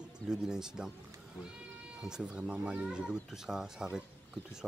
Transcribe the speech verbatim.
lieu de l'incident. Oui. Ça me fait vraiment mal et je veux que tout ça s'arrête, que tout soit